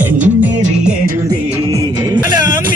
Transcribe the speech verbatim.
എന്നെറിയരുതേ.